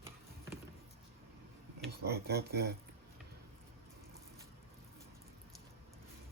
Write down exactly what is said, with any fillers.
Just like that there.